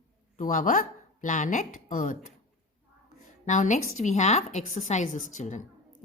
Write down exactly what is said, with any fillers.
to our planet Earth. Now next we have exercises, children.